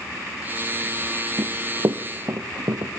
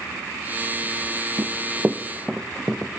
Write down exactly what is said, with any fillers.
(no speech)